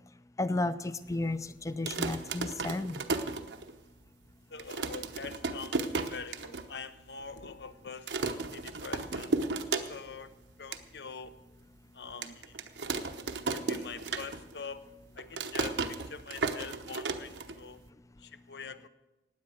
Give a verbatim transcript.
I'd love to experience a traditional tea ceremony. So that sounds very cool. I am more of a bus city person. So Tokyo um, would be my first stop. I can just picture myself wandering through Shibuya